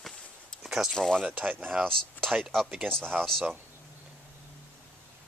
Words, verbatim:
the customer wanted it tight in the house, tight up against the house, so